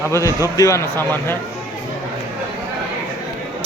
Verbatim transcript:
આ બધું ધૂપ દીવાનો સામાન છે.